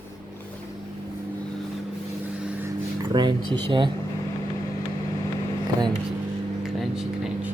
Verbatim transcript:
Kręci się. Kręci. Kręci, kręci.